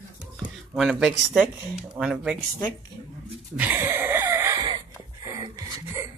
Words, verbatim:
Want a big stick? Want a big stick?